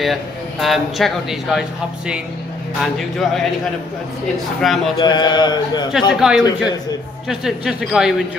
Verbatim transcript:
Um, check out these guys, Hopscene, and do, do any kind of Instagram or Twitter. No, no. Just a guy who enjoys. Just a just a guy who enjoys.